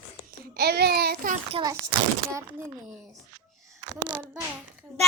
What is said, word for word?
Evet arkadaşlar, geldiniz. Ben